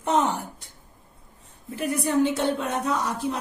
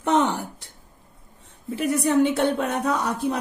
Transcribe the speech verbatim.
Path. बेटा जैसे हमने कल पढ़ा था आ की